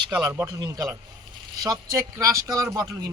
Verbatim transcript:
colour, bottle green colour, সবচেয়ে crush colour bottle green